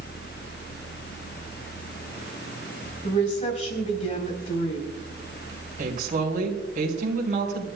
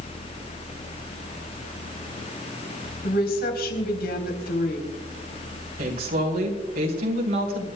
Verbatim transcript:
The reception began at three. Egg slowly, basting with melted